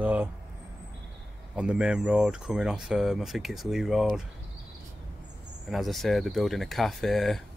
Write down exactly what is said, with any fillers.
Uh, on the main road coming off, um, I think it's Lee Road, and as I say, they're building a cafe